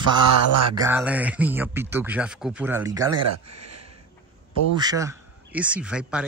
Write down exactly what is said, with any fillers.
Fala, galerinha, Pitoco já ficou por ali. Galera, poxa, esse velho parece